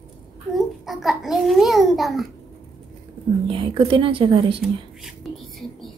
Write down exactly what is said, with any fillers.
Agak miring sama. Hmm, ya ikutin aja garisnya. Di sini.